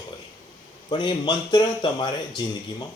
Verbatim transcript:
હોય, પણ એ મંત્ર તમારે જિંદગીમાં